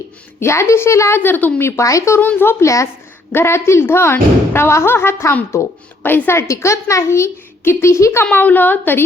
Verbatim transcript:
या दिशेला जर तुम्ही पाय करून झोपल्यास घरातील धन प्रवाह हा थांबतो, पैसा टिकत नाही, कितीही कमावलं तरी